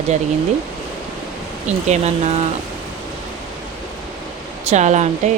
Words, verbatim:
జరిగింది. ఇంకేమన్నా చాలా అంటే